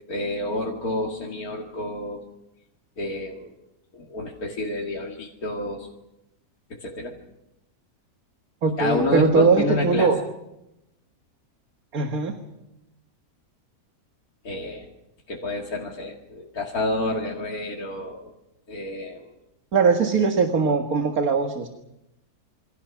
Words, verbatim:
eh, orcos, semi-orcos, eh, una especie de diablitos, etcétera. Ok, Cada uno de pero estos todo tiene este una clase. juego, ajá, eh, que puede ser, no sé, cazador, guerrero, eh, claro, ese sí lo sé como, como calabozos.